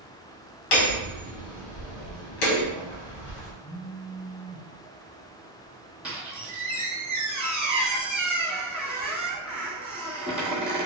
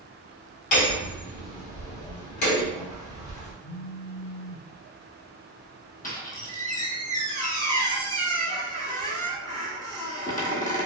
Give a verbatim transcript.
(no speech)